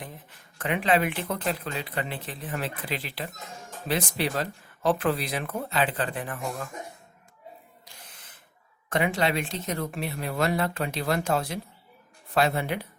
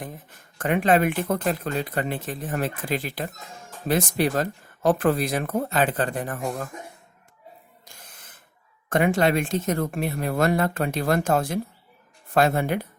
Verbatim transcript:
Current liability को calculate करने के लिए हमें क्रेडिटर, बिल्स पेबल और प्रोविज़न को ऐड कर देना होगा। करंट लायबिलिटी के रूप में हमें one lakh twenty one thousand five hundred